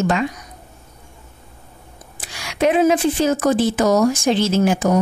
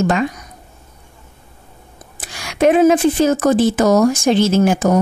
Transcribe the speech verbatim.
Diba? Pero nafe-feel ko dito sa reading na to